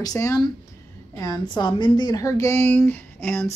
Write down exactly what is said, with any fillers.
Sam and saw Mindy and her gang and